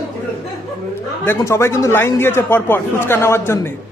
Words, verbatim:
দেখুন সবাই কিন্তু লাইন দিয়েছে পরপর ফুচকা নেওয়ার জন্য।